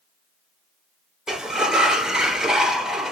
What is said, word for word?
(no speech)